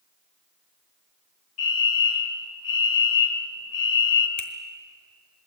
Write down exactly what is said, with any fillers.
(no speech)